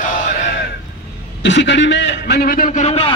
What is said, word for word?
इसी कड़ी में मैं निवेदन करूंगा